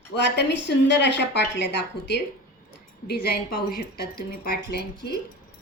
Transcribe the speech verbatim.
व आता मी सुंदर अशा पाटल्या दाखवते. डिझाईन पाहू शकतात तुम्ही पाटल्यांची.